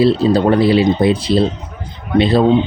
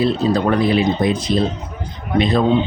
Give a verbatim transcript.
இந்த குழந்தைகளின் பயிற்சிகள் மிகவும்